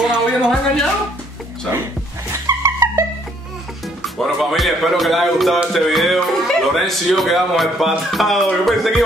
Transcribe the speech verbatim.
¿Una vida nos ha engañado? ¿Sabes? Bueno familia, espero que les haya gustado este video. Lorenzo y yo quedamos empatados. Yo pensé que iba